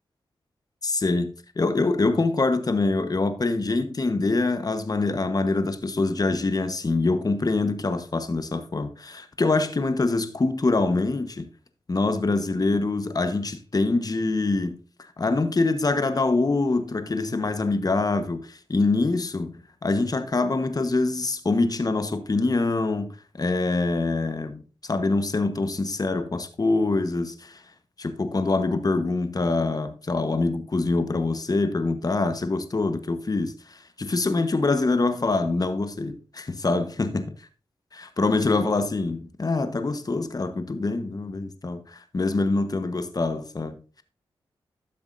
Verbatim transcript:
Sei. Eu, eu, eu concordo também. Eu, eu aprendi a entender as mane a maneira das pessoas de agirem assim, e eu compreendo que elas façam dessa forma. Porque eu acho que muitas vezes, culturalmente, nós brasileiros, a gente tende a não querer desagradar o outro, a querer ser mais amigável, e nisso a gente acaba muitas vezes omitindo a nossa opinião, é, sabe, não sendo tão sincero com as coisas. Tipo, quando o amigo pergunta, sei lá, o amigo cozinhou pra você e perguntar, ah, você gostou do que eu fiz? Dificilmente um brasileiro vai falar, não gostei, sabe? Provavelmente ele vai falar assim, ah, tá gostoso, cara, muito bem, não, bem, e tal. Mesmo ele não tendo gostado, sabe?